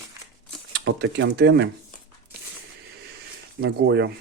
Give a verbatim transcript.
от такі антени на Goya.